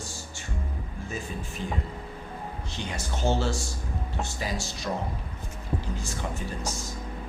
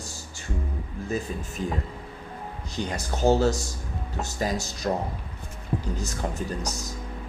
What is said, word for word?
to live in fear. He has called us to stand strong in His confidence.